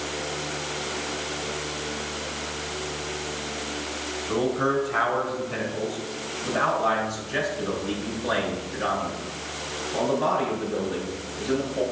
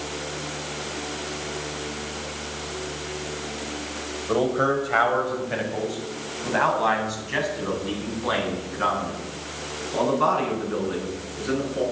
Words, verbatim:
Little curved towers and pinnacles with outlines suggestive of leaping flame predominant, while the body of the building is in the form